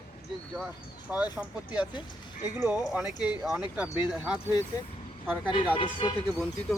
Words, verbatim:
যে সহায় সম্পত্তি আছে এগুলো অনেকেই অনেকটা হাত হয়েছে, সরকারি রাজস্ব থেকে বঞ্চিত